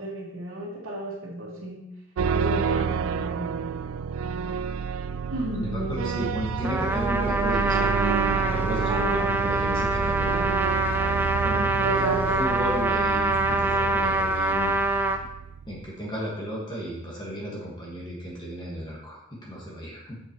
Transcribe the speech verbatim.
Definitivamente para básquetbol, sí. Eso es bueno. Esatto, sì, molti molti apprezzano lo sport per la diversità che ha, eh, el fútbol es necesario eh, que tengas la pelota y pasar bien a tu compañero y que entre bien en el arco y que no se vaya.